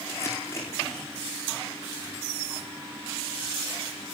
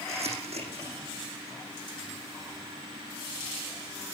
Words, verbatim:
(no speech)